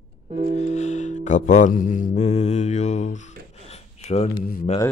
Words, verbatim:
Kapanmıyor, sönmez.